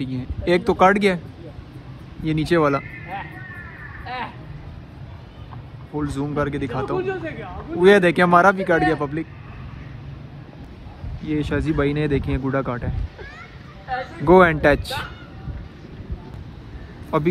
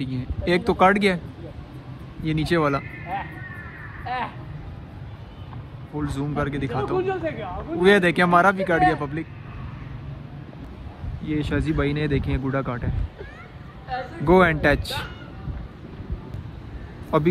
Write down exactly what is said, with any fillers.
एक तो कट गया ये नीचे वाला, फुल जूम करके दिखाता हूँ। ये देखें हमारा भी कट गया पब्लिक। ये शाजी भाई ने देखें गुड़ा काटा है। Go and touch.